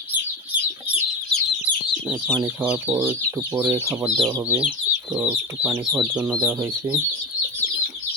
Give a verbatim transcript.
পানি খাওয়ার পর একটু পরে খাবার দেওয়া হবে, তো একটু পানি খাওয়ার জন্য দেওয়া হয়েছে।